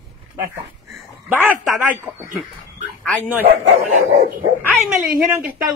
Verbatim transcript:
Basta. ¡Basta, Daiko! Ay, no, ¡ay, me le dijeron que está